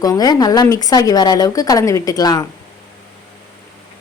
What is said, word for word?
நல்லா மிக்ஸ் ஆகி வர அளவுக்கு கலந்து விட்டுக்கலாம்.